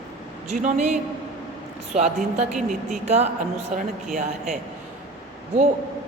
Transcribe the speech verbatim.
जिन्होंने स्वाधीनता की नीति का अनुसरण किया है वो